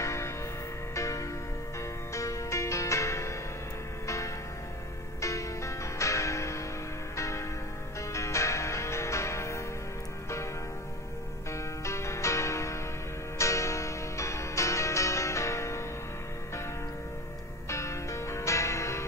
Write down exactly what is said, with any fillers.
(no speech)